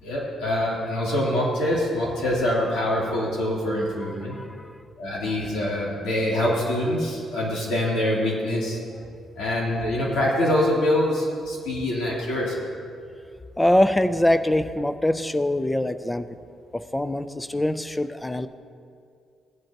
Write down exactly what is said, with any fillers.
Yep. Uh, and also mock tests. Mock tests are a powerful tool for improvement. Uh, these uh, they help students understand their weakness, and you know practice also builds speed and accuracy. Uh, exactly. Mock tests show real example performance. Students should analyze